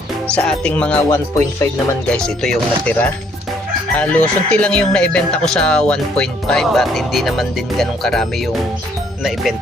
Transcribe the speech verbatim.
Sa ating mga one point five naman guys, ito yung natira. Halos unti lang yung naibenta ko sa one point five at hindi naman din ganun karami yung naibenta